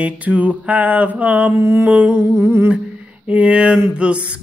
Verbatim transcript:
to have a moon in the sky.